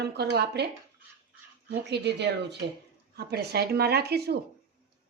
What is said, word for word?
ગરમ કરવા આપણે મૂકી દીધેલું છે. આપણે સાઈડમાં રાખીશું.